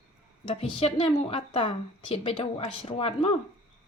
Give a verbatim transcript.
Da piszet nemu ata, tiet bedo ashruat mo.